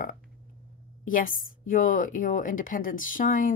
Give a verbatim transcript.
yes, your your independence shines.